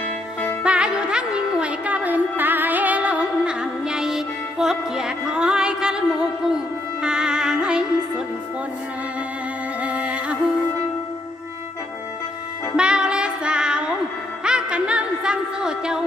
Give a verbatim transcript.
ป่าอยู่ทั้งยิงหวยกับอื่นตายลงน้ำใหญ่กบเขียดน้อยกันหมูกุ้งห่างให้สุดฝนบ่าวและสาวพากันน้ำสั่งสู้เจ้า